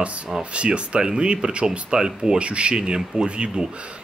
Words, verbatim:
У нас все стальные, причем сталь по ощущениям, по виду